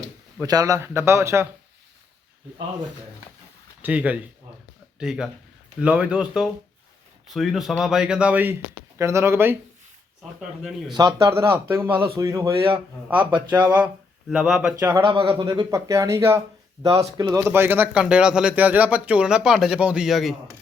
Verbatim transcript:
ਵਿਚਾਲਾ ਡੱਬਾ ਅੱਛਾ ਆ ਬੱਚਾ ਹੈ ਠੀਕ ਆ ਜੀ ਠੀਕ ਆ ਲਓ ਵੀ ਦੋਸਤੋ ਸੂਈ ਨੂੰ ਸਮਾਂ ਬਾਈ ਕਹਿੰਦਾ ਬਾਈ ਕਿੰਨੇ ਦਿਨ ਹੋ ਗਏ ਬਾਈ ਸੱਤ ਅੱਠ ਦਿਨ ਹੀ ਹੋਏ ਸੱਤ ਅੱਠ ਦਿਨ ਹਫ਼ਤੇ ਨੂੰ ਮੰਨ ਲਓ ਸੂਈ ਨੂੰ ਹੋਏ ਆ ਆ ਬੱਚਾ ਵਾ ਲਵਾ ਬੱਚਾ ਖੜਾ ਮਗਰ ਤੁਹਾਨੂੰ ਕੋਈ ਪੱਕਿਆ ਨਹੀਂਗਾ ਦਸ ਕਿਲੋ ਦੁੱਧ ਬਾਈ ਕਹਿੰਦਾ ਕੰਡੇ ਵਾਲਾ ਥੱਲੇ ਤਿਆਰ ਜਿਹੜਾ ਆਪਾਂ ਚੋਲਣਾ ਭਾਂਡੇ 'ਚ ਪਾਉਂਦੀ ਆਗੀ